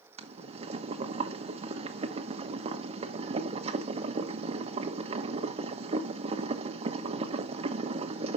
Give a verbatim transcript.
(no speech)